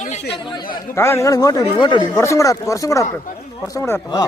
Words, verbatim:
നിങ്ങൾ ഇങ്ങോട്ട് ഇങ്ങോട്ട് കുറച്ചും കൂടെ കുറച്ചും കൂടെ കുറച്ചും കൂടെ